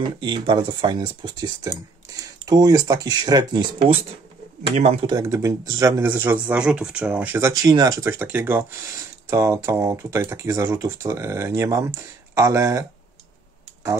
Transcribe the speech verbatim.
i bardzo fajny spust jest z tym. Tu jest taki średni spust. Nie mam tutaj jak gdyby żadnych zarzutów, czy on się zacina, czy coś takiego. To, to tutaj takich zarzutów to nie mam, ale, ale